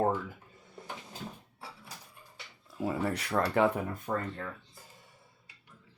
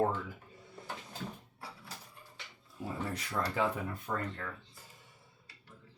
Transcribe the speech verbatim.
board. I want to make sure I got that in frame here.